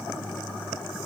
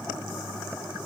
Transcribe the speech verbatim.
(no speech)